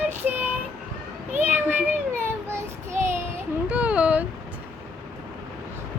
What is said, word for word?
Good.